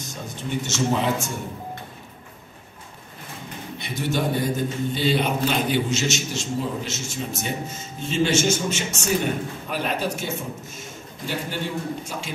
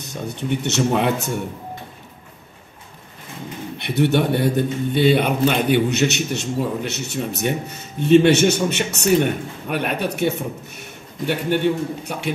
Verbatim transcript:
تولي التجمعات محدوده لهذا اللي عرضنا عليه وجد شي تجمع ولا شي اجتماع مزيان، اللي ما جاش راه ماشي قصيناه، راه العدد كيفرض. ولكن اليوم تلاقينا